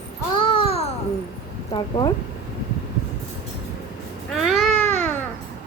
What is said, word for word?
তারপর